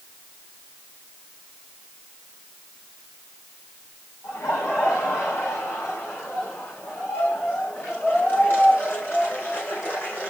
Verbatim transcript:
(no speech)